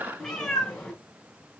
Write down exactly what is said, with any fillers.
(no speech)